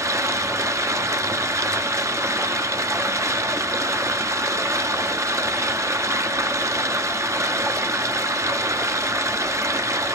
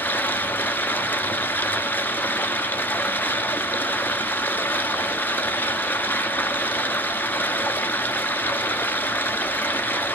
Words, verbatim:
(no speech)